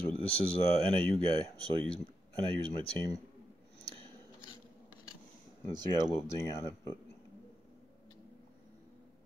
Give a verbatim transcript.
This is uh, N A U guy, so he's N A U's my team. It's got a little ding on it, but